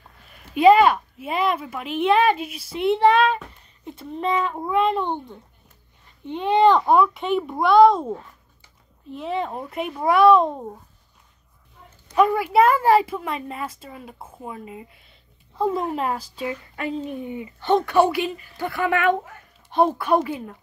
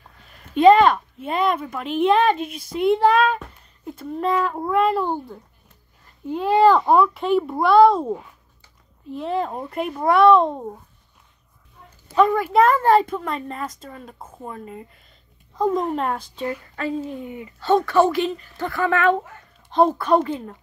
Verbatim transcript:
Yeah, yeah, everybody. Yeah, did you see that? It's Matt Reynolds. Yeah, R K Bro. Yeah, R K Bro. Alright, now that I put my master in the corner. Hello, master. I need Hulk Hogan to come out. Hulk Hogan.